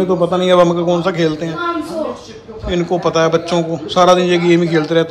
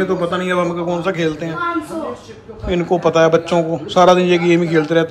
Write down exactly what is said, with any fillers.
तो पता नहीं अब हम कौन सा खेलते हैं, इनको पता है बच्चों को, सारा दिन ये गेम ही खेलते रहते हैं।